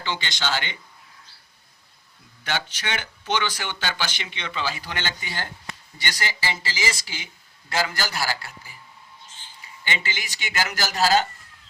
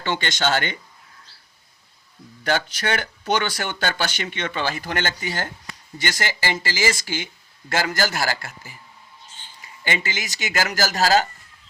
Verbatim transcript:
के सहारे दक्षिण पूर्व से उत्तर पश्चिम की ओर प्रवाहित होने लगती है, जिसे एंटिलीज की गर्म जल धारा कहते हैं। एंटिलीज की गर्म जल धारा